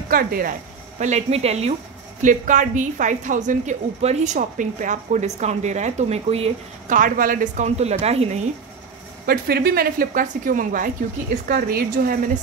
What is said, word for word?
कर दे रहा है, पर let me tell you Flipkart भी फाइव थाउजेंड के ऊपर ही शॉपिंग पे आपको डिस्काउंट दे रहा है, तो मेरे को ये कार्ड वाला डिस्काउंट तो लगा ही नहीं। बट फिर भी मैंने फ्लिपकार्ट से क्यों मंगवाया, क्योंकि इसका रेट जो है मैंने